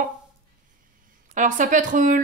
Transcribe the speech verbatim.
Alors ça peut être